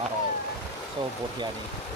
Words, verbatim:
So, bohya nih.